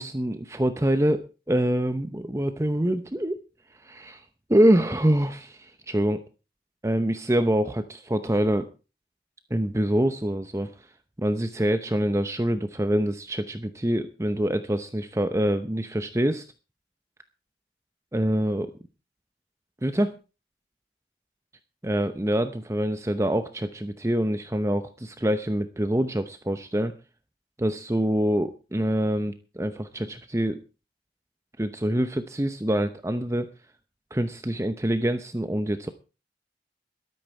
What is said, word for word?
großen Vorteile. Ähm, warte, Moment. Entschuldigung. Ähm, ich sehe aber auch halt Vorteile in Büros oder so. Man sieht ja jetzt schon in der Schule, du verwendest ChatGPT, wenn du etwas nicht, ver äh, nicht verstehst. Äh, bitte? Äh, ja, du verwendest ja da auch ChatGPT und ich kann mir auch das Gleiche mit Bürojobs vorstellen, dass du ähm, einfach ChatGPT dir zur Hilfe ziehst oder halt andere künstliche Intelligenzen, um dir zu